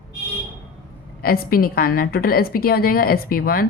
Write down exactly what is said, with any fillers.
S P निकालना है। Total S P क्या हो जाएगा, एस पी वन